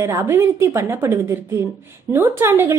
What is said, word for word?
அபிவிருத்தி பண்ணப்படுவதற்கு நூற்றாண்டுகள்